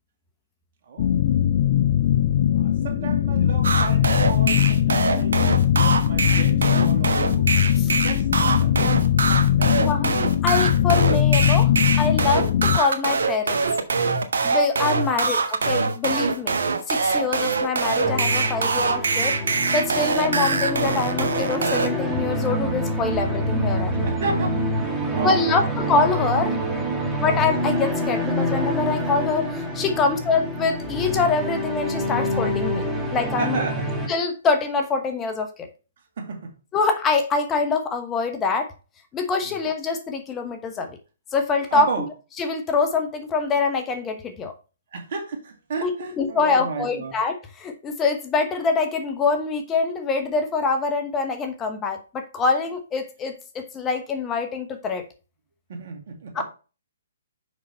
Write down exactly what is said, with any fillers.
Oh. Uh, sometimes my love and all, sometimes my dreams follow. That's Wow. I for me, you know, I love to call my parents. We are married, okay? Believe me. Six years of my marriage, I have a five year old kid. But still, my mom thinks that I am a kid of seventeen years old who will spoil everything here and there. So I love to call her, but I I get scared because whenever I call her, she comes up with each or everything and she starts scolding me like I'm still thirteen or fourteen years of kid. So I, I kind of avoid that because she lives just three kilometers away. So if I'll talk, oh. she will throw something from there and I can get hit here. So I Oh my avoid God. that. So it's better that I can go on weekend, wait there for hour and two, and I can come back. But calling, it's it's it's like inviting to threat.